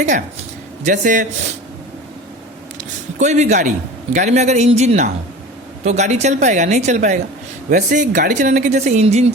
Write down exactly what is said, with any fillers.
ठीक है। जैसे कोई भी गाड़ी गाड़ी में अगर इंजन ना हो तो गाड़ी चल पाएगा, नहीं चल पाएगा। वैसे गाड़ी चलाने के जैसे इंजन